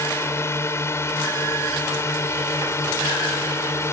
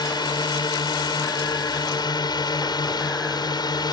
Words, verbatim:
(no speech)